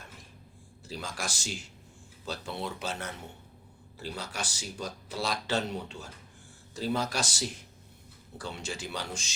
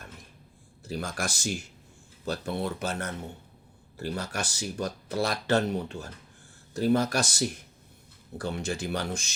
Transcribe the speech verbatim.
kami. Terima kasih buat pengorbananmu. Terima kasih buat teladanmu Tuhan. Terima kasih Engkau menjadi manusia